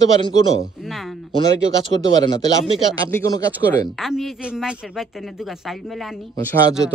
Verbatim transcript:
পারেন কোনো? না না, ওনারা কেউ কাজ করতে পারে না। তাহলে আপনি আপনি কোনো কাজ করেন? আমি এই যে মাইসের বাচ্চা না দুগা চাইল মেলে আনি সাহায্য